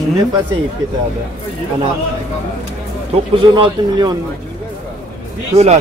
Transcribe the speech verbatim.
Ne pasayib ketadi. Ana to'qqiz o'n olti million to'ladi.